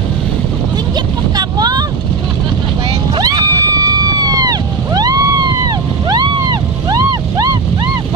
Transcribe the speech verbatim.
Tinggi po kamu.